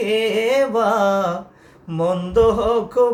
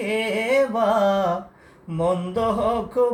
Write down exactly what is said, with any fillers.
মন্দ হোক